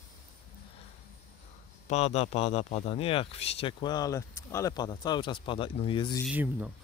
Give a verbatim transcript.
Pada, pada, pada. Nie jak wściekłe, ale, ale pada. Cały czas pada. No i jest zimno.